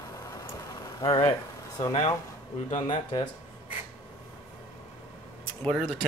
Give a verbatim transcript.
All right, so now we've done that test. What are the tests?